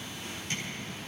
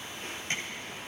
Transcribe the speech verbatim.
(no speech)